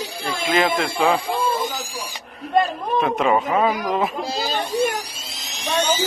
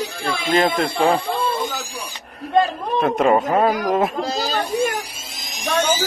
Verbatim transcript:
El cliente está, está trabajando.